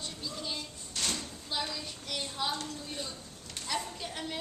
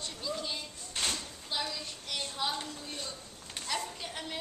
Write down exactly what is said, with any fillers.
should be can flourish in Harlem, New York. African American